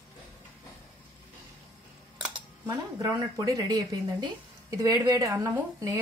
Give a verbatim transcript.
మన గ్రౌండ్నట్ పొడి రెడీ అయిపోయిందండి. ఇది వేడి వేడి అన్నము